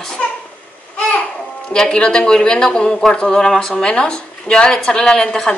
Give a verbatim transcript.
Y aquí lo tengo hirviendo como un cuarto de hora más o menos. Yo al echarle las lentejas